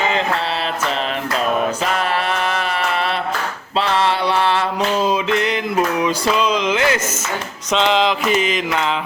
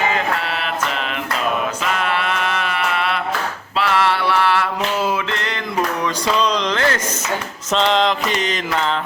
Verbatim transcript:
Hajan Tosa Pak Lamuddin Bu Sulis Sakinah